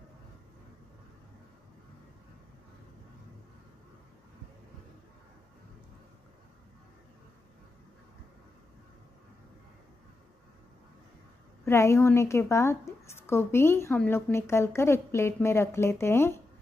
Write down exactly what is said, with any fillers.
Fry होने के बाद इसको भी हम लोग निकल कर एक प्लेट में रख लेते हैं।